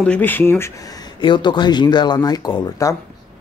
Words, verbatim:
dos bichinhos, eu tô corrigindo ela na e-collar, tá?